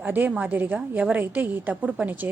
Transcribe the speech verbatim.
అదే మాదిరిగా ఎవరైతే ఈ తప్పుడు పని చే